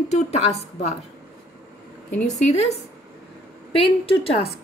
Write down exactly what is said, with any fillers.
to taskbar. Can you see this? Pin to taskbar.